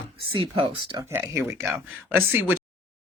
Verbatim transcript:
See post. Okay, here we go. Let's see which